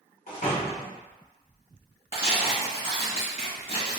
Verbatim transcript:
(no speech)